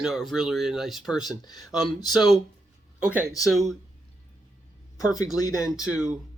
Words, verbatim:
you know, a really, really nice person. Um, so, okay, so perfect lead into